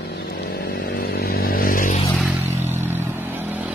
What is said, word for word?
(no speech)